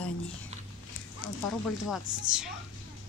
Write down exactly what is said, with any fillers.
Они. По рубль двадцать.